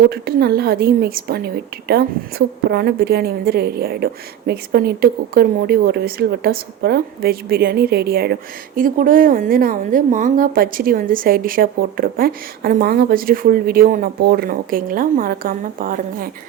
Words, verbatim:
போட்டுட்டு நல்லா அதையும் மிக்ஸ் பண்ணி விட்டுட்டா சூப்பரான பிரியாணி வந்து ரெடி ஆகிடும். மிக்ஸ் பண்ணிவிட்டு குக்கர் மூடி ஒரு விசில் விட்டால் சூப்பராக வெஜ் பிரியாணி ரெடி ஆகிடும். இது கூடவே வந்து நான் வந்து மாங்காய் பச்சடி வந்து சைட் டிஷ்ஷாக போட்டிருப்பேன். அந்த மாங்காய் பச்சடி ஃபுல் வீடியோ நான் போடுறேன், ஓகேங்களா? மறக்காமல் பாருங்கள்.